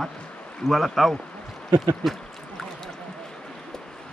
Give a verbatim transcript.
Igual a Tau.